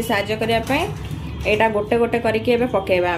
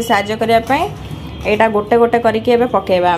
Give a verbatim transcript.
साहाय्य करने यहाँ गोटे गोटे करके पकेबा